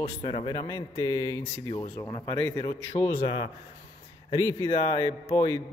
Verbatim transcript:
Il posto era veramente insidioso, una parete rocciosa, ripida e poi